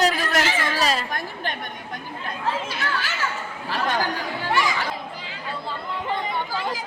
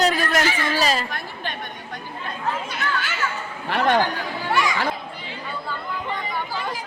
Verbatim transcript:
இருக்கு फ्रेंड्स உள்ள பஞ்சு மிட்டாய் பாருங்க பஞ்சு மிட்டாய் அவங்க அம்மாவும்